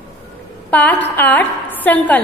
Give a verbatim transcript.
पाठ आठ संकलन।